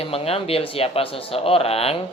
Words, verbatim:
mengambil siapa seseorang